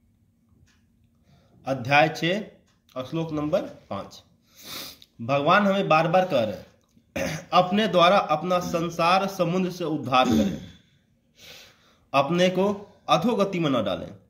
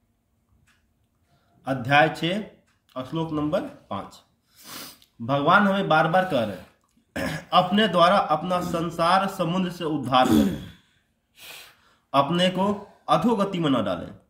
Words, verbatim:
अध्याय छः और श्लोक नंबर पाँच। भगवान हमें बार बार कह रहे हैं अपने द्वारा अपना संसार समुद्र से उद्धार करें, अपने को अधोगति में न डालें।